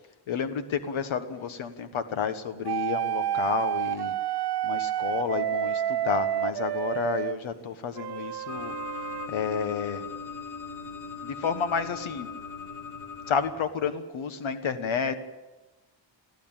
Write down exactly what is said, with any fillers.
Eu lembro de ter conversado com você um tempo atrás sobre ir a um local e uma escola e bom, estudar, mas agora eu já estou fazendo isso é, de forma mais assim, sabe, procurando um curso na internet,